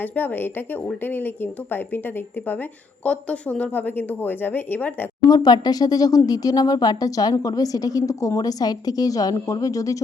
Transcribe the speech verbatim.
আসবে। আবার এটাকে উল্টে নিলে কিন্তু পাইপিংটা দেখতে পাবে কত সুন্দরভাবে কিন্তু হয়ে যাবে। এবার দেখো কোমর পাটটার সাথে যখন দ্বিতীয় নাম্বার পাটটা জয়েন করবে সেটা কিন্তু কোমরের সাইড থেকেই জয়েন করবে। যদি